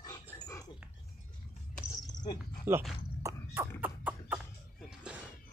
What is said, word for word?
ल